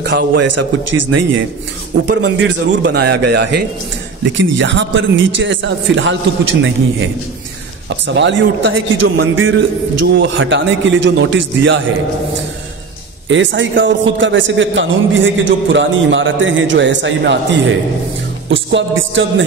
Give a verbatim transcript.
रखा हुआ ऐसा कुछ चीज नहीं है। ऊपर मंदिर जरूर बनाया गया है, लेकिन यहाँ पर नीचे ऐसा फिलहाल तो कुछ नहीं है। अब सवाल ये उठता है कि जो मंदिर जो हटाने के लिए जो नोटिस दिया है एएसआई का, और खुद का वैसे भी कानून भी है कि जो पुरानी इमारतें हैं जो एएसआई में आती है उसको आप डिस्टर्ब नहीं